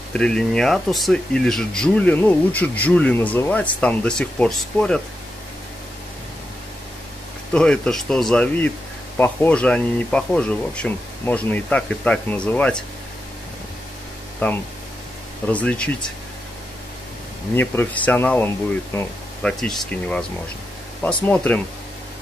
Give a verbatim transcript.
триллиниатусы или же джули. Ну, лучше джули называть, там до сих пор спорят. Кто это, что за вид, похожи они, не похожи. В общем, можно и так, и так называть. Там различить непрофессионалам будет, ну, практически невозможно. Посмотрим.